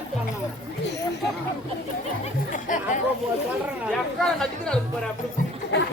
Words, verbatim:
எக்கா நடிக்கிறாரு பாரு அப்படி